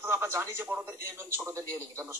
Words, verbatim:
আমরা জানি যে বড়দের এম এল ছোটদের এল, এটা